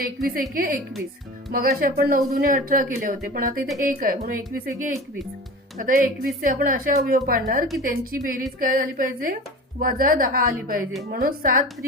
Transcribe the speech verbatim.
एकवीस एके एकवीस. मगाशी आपण नऊ दुने अठरा केले होते, पण आता इथे एक आहे म्हणून एकवीस एके एकवीस. आता एकवीसचे आपण अशा अवयव पाडणार की त्यांची बेरीज काय आली पाहिजे, वजा दहा आली पाहिजे. म्हणून सात